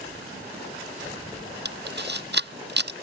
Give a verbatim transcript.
(no speech)